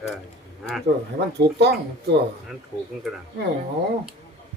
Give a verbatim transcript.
เออนะตัวให้มันถูกต้องตัวนั้นถูกมันก็ได้เออ